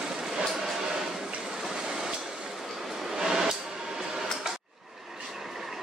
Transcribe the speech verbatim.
(no speech)